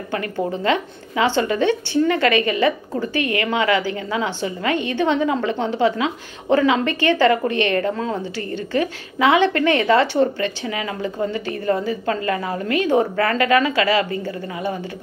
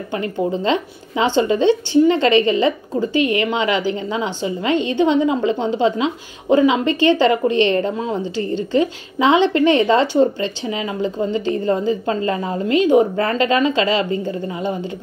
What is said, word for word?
பண்ணி போடுங்க. நான் சொல்கிறது சின்ன கடைகளில் கொடுத்து ஏமாறாதீங்கன்னு தான் நான் சொல்லுவேன். இது வந்து நம்மளுக்கு வந்து பார்த்தீங்கன்னா ஒரு நம்பிக்கையே தரக்கூடிய இடமா வந்துட்டு இருக்குது. நாளை பின்ன ஏதாச்சும் ஒரு பிரச்சனை நம்மளுக்கு வந்துட்டு இதில் வந்து இது பண்ணலனாலுமே இது ஒரு பிராண்டடான கடை அப்படிங்கிறதுனால வந்துட்டு